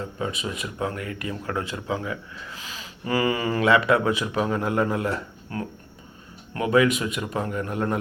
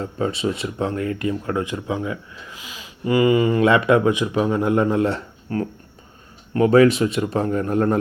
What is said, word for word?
purse வச்சுருப்பாங்க, ATM card வச்சுருப்பாங்க, laptop வச்சுருப்பாங்க, நல்ல நல்ல மொபைல்ஸ் வச்சுருப்பாங்க, நல்ல நல்ல